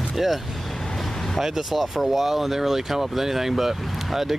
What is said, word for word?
Yeah, I had this lot for a while and didn't really come up with anything, but I had to